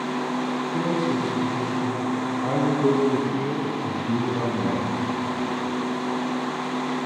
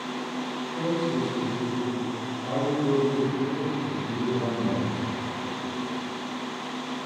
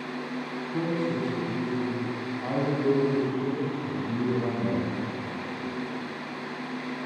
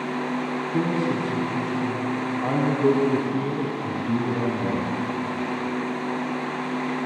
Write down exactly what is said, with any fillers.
I will go to the